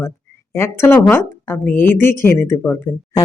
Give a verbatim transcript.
ভাত, এক থালা ভাত আপনি এই দিয়ে খেয়ে নিতে পারবেন।